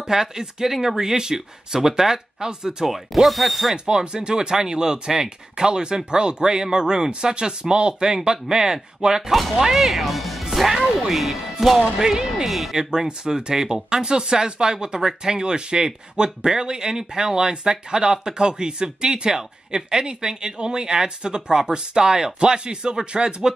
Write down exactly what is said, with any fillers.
Warpath is getting a reissue. So with that, how's the toy? Warpath transforms into a tiny little tank. Colors in pearl gray and maroon. Such a small thing, but man, what a kablam! Zowie! Florbini! It brings to the table. I'm so satisfied with the rectangular shape, with barely any panel lines that cut off the cohesive detail. If anything, it only adds to the proper style. Flashy silver treads with